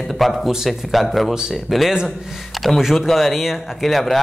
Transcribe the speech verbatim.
do Papo Curso Certificado para você, beleza? Tamo junto, galerinha. Aquele abraço.